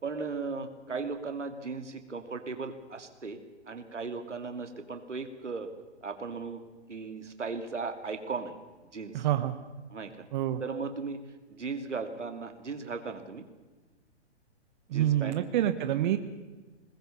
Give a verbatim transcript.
पण अ, काही लोकांना जीन्स ही कम्फर्टेबल असते आणि काही लोकांना नसते. पण तो एक अ, आपण म्हणू की स्टाईलचा आयकॉन आहे जीन्स, हां, हां. नाही का? तर हो. मग तुम्ही जीन्स घालताना जीन्स घालता ना तुम्ही? हं, जीन्स हं. पॅन्ट? नक्की, नक्की. आता मी